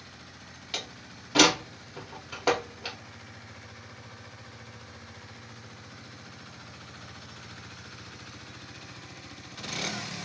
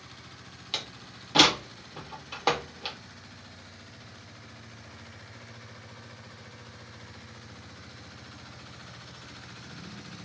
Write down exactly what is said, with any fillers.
(no speech)